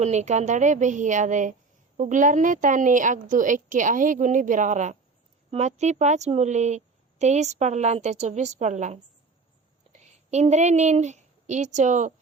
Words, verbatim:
Guni kandare behi ade. Uglarne tani agdu ekke ahi guni biragara. Mati पाँच मूली तेईस पढ़लान ते चौबीस पढ़लान. Indre nin icho